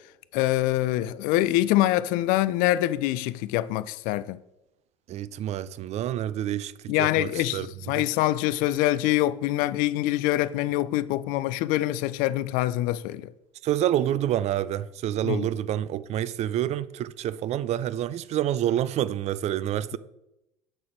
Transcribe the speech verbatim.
Ee, eğitim hayatında nerede bir değişiklik yapmak isterdin? Eğitim hayatımda nerede değişiklik Yani yapmak eş, isterdim? sayısalcı, sözelci yok bilmem İngilizce öğretmenliği okuyup okumama şu bölümü seçerdim tarzında söylüyor. Sözel olurdu bana abi. Sözel Hı. olurdu. Ben okumayı seviyorum. Türkçe falan da her zaman hiçbir zaman zorlanmadım mesela üniversite.